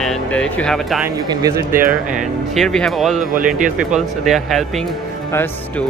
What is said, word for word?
And uh, if you have a time, you can visit there. And here we have all the volunteers people, so they are helping us to